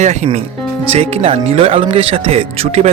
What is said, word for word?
রাহিমি, যে কিনা নিলয় আলমগীরের সাথে জুটি